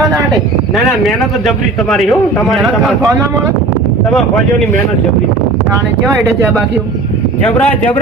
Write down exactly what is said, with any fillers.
ના ના મહેનત જબરી તમારી હો તમારી તમારા ફોનમાં મળે તમારા ફોજોની મહેનત જબરી આને કેવા એટલે છે બાકી જબરા જબરા